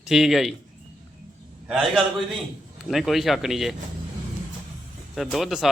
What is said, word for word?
ਠੀਕ ਹੈ ਜੀ ਹੈ ਜੀ ਗੱਲ ਕੋਈ ਨਹੀਂ ਨਹੀਂ ਕੋਈ ਸ਼ੱਕ ਨਹੀਂ ਜੇ ਤੇ ਦੁੱਧ